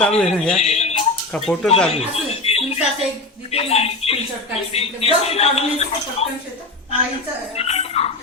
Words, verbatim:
चालू आहे ना या का फोटो चालू आहे